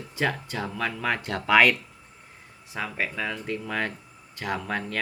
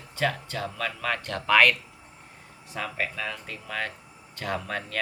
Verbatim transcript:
sejak zaman Majapahit sampai nanti zamannya